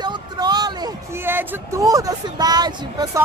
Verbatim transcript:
Tem o troller, que é de tour da cidade, pessoal.